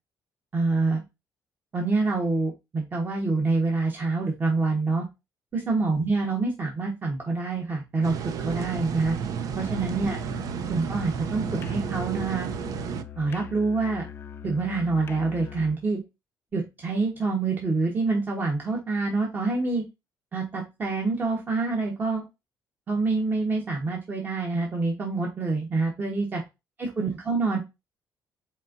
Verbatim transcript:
อ่าตอนเนี้ยเราเหมือนกับว่าอยู่ในเวลาเช้าหรือกลางวันเนาะคือสมองเนี่ยเราไม่สามารถสั่งเขาได้ค่ะแต่เราฝึกเขาได้นะคะเพราะฉะนั้นเนี่ยคุณก็อาจจะต้องฝึกให้เขานะคะอ่ารับรู้ว่าถึงเวลานอนแล้วโดยการที่หยุดใช้จอมือถือที่มันสว่างเข้าตาเนาะต่อให้มีอ่าตัดแสงจอฟ้าอะไรก็ก็ไม่ไม่ไม่สามารถช่วยได้นะคะตรงนี้ต้องงดเลยนะคะเพื่อที่จะให้คุณเข้านอน